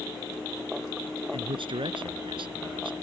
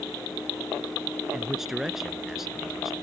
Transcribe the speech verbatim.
In which direction? asked the mouse.